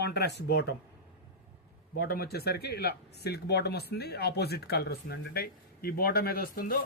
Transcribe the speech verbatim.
Contrast bottom bottom వచ్చేసరికి ఇలా silk bottom వస్తుంది, ఆపోజిట్ కలర్ వస్తుంది. అంటే ఈ బాటమ్ ఏది వస్తుందో